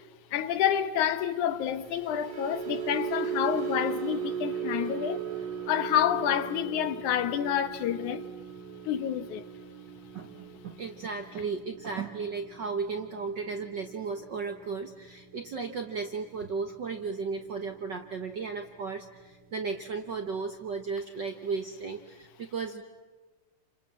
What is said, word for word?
And whether it turns into a blessing or a curse depends on how wisely we can handle it or how wisely we are guiding our children to use it. Exactly, exactly. Like how we can count it as a blessing or, or a curse. It's like a blessing for those who are using it for their productivity, and of course, the next one for those who are just like wasting. Because